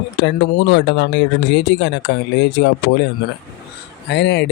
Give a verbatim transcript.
രണ്ട് മൂന്ന് വട്ടം തണ്ണി കിട്ടുന്നു ചേച്ചിക്ക് അനക്കാനില്ല, ചേച്ചി പോലെ നിന്നിന്. അതിനിടയിൽ